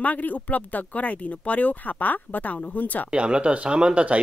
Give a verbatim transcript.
सामग्री उपलब्ध गराइदिनु पर्यो थापा बताउनुहुन्छ। हामीलाई त सामान त